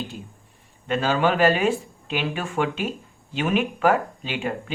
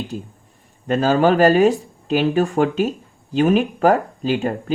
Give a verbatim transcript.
The normal value is ten to forty unit per liter.